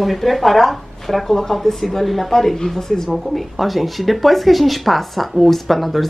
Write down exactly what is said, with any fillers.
Vou me preparar pra colocar o tecido ali na parede e vocês vão comigo. Ó, gente, depois que a gente passa o espanadorzinho